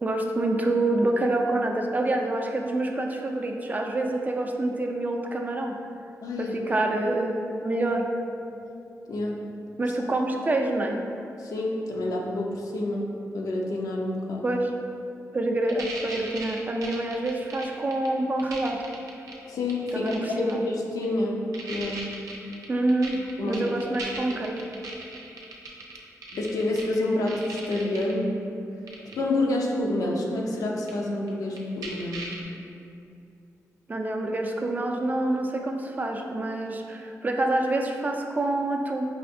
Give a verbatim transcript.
Gosto muito de bacalhau com natas. Aliás, eu acho que é dos meus pratos favoritos. Às vezes até gosto de meter miolo de camarão para ficar eh, melhor. Yeah. Mas tu comes queijo, não é? Sim, também dá para pôr por cima, para gratinar um bocado. Pois, para, gra para gratinar. A minha mãe às vezes faz com pão ralado. Sim, também por cima mistinho. Yeah. Hum, mas eu gosto mais de pão queijo. Eu estive a fazer um prato vegetariano. Tipo hambúrgueres de cogumelos, como é que será que se faz hambúrgueres de cogumelos? Olha, hambúrgueres de cogumelos não, não sei como se faz, mas por acaso às vezes faço com atum.